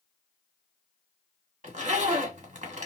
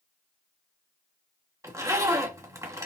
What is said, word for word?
(no speech)